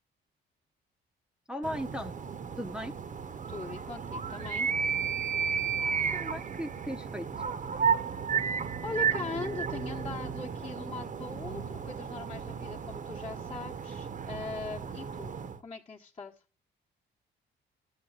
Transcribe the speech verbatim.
Olá, então, tudo bem? Tudo e contigo também. Também, o que é que tens feito? Olha cá, anda, tenho andado aqui de um lado para o outro, coisas normais da vida, como tu já sabes. Ah, e tu, como é que tens estado?